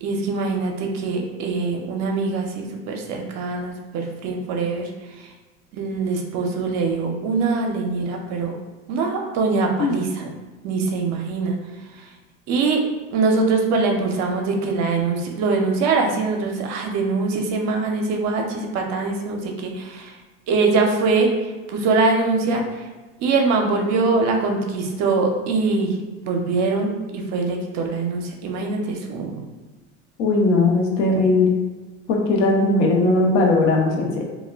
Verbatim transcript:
Y es que imagínate que eh, una amiga así súper cercana, súper friend forever, el esposo le dio una leñera, pero una doña paliza, ni se imagina. Y nosotros pues la impulsamos de que la denunci lo denunciara, así nosotros, ah, denuncia ese man, ese guache, ese patán, ese no sé qué. Ella fue, puso la denuncia y el man volvió, la conquistó y volvieron y fue y le quitó la denuncia. Imagínate eso. Uy, no, es terrible, porque las mujeres no nos valoramos en serio.